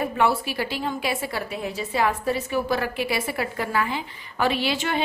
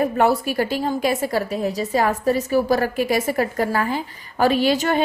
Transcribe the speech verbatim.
blouse की cutting हम कैसे करते हैं, जैसे आस्तर इसके ऊपर रख के कैसे कट करना है, और ये जो है